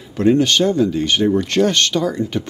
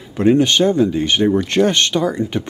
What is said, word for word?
But in the seventies, they were just starting to